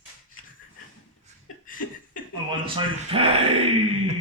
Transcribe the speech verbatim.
I'm on the side of pain.